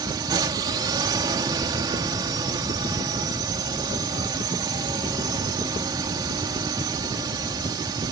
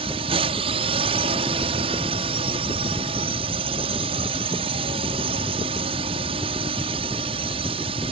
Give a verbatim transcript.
(no speech)